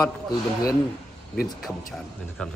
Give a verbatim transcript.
คือเป็นเพื่อนวินคำชัน